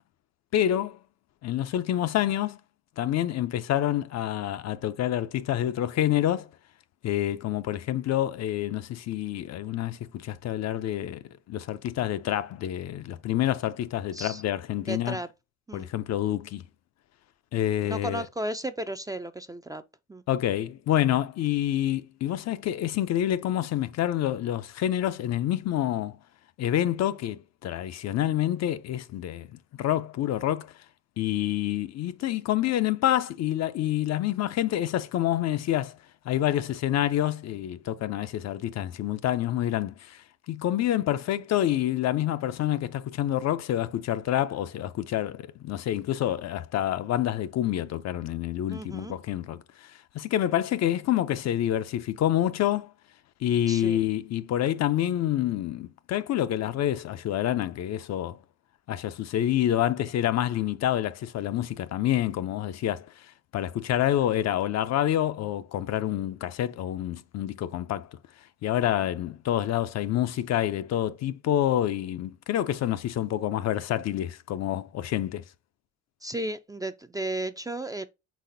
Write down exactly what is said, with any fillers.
Pero en los últimos años también empezaron a, a tocar artistas de otros géneros, eh, como por ejemplo, eh, no sé si alguna vez escuchaste hablar de los artistas de trap, de los primeros artistas de trap de De Argentina, trap. por Mm. ejemplo, Duki. No Eh, conozco ese, pero sé lo que es el trap. Mm. ok, bueno, y, y vos sabés que es increíble cómo se mezclaron lo- los géneros en el mismo evento que tradicionalmente es de rock, puro rock, y, y te- y conviven en paz y la, y la misma gente, es así como vos me decías, hay varios escenarios, eh, tocan a veces artistas en simultáneo, es muy grande. Y conviven perfecto y la misma persona que está escuchando rock se va a escuchar trap o se va a escuchar, eh, no sé, incluso hasta bandas de cumbia tocaron en el último Ujú. Rock in Rock. Así que me parece que es como que se diversificó mucho Sí. y, y por ahí también calculo que las redes ayudarán a que eso haya sucedido. Antes era más limitado el acceso a la música también, como vos decías, para escuchar algo era o la radio o comprar un cassette o un un disco compacto. Y ahora en todos lados hay música y de todo tipo y creo que eso nos hizo un poco más versátiles como oyentes. Sí, de, de hecho, eh,